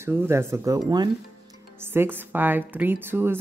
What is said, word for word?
two, that's a good one. six five three two is